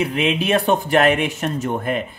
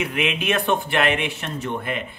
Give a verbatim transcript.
radius of gyration जो है